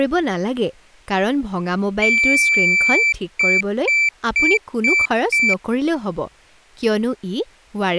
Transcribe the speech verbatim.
কৰিব নালাগে কাৰণ ভঙা মোবাইলটোৰ স্ক্ৰীণখন ঠিক কৰিবলৈ আপুনি কোনো খৰচ নকৰিলেও হ'ব কিয়নো ই ৱাৰেণ্টি